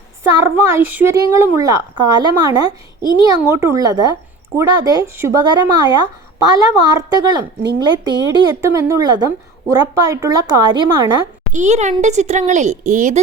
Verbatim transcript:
സർവ ഐശ്വര്യങ്ങളുമുള്ള കാലമാണ് ഇനി അങ്ങോട്ടുള്ളത്. കൂടാതെ ശുഭകരമായ പല വാർത്തകളും നിങ്ങളെ തേടിയെത്തുമെന്നുള്ളതും ഉറപ്പായിട്ടുള്ള കാര്യമാണ്. ഈ രണ്ട് ചിത്രങ്ങളിൽ ഏത്